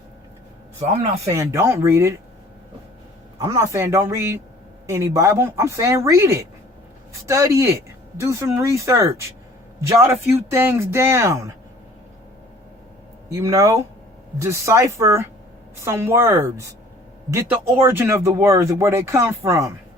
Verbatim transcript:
So I'm not saying don't read it. I'm not saying don't read any Bible. I'm saying read it. Study it. Do some research. Jot a few things down. You know, decipher some words. Get the origin of the words and where they come from.